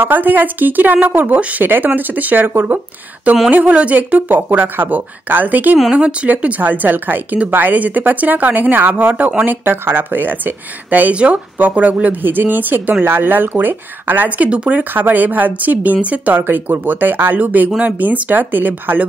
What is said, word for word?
সকাল থেকে আজ কি কি রান্না করব সেটাই তোমাদের সাথে শেয়ার করব। তো মনে হলো যে একটু পকোড়া খাবো, কাল থেকেই মনে হচ্ছিল একটু ঝাল ঝাল খাই, কিন্তু বাইরে যেতে পারছি না কারণ এখানে আবহাওয়াটা অনেকটা খারাপ হয়ে গেছে। তাই এই যে পকোড়াগুলো ভেজে নিয়েছি একদম লাল লাল করে। আর আজকে দুপুরের খাবারে ভাবছি বিনসের তরকারি করব, তাই আলু বেগুন আর বিনসটা তেলে ভালো